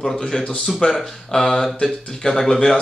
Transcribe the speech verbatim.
protože je to super. Teď, teďka takhle vyrazím